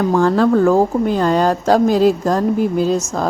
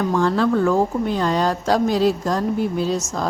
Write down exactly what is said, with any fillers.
मानव लोक में आया तब मेरे गण भी मेरे साथ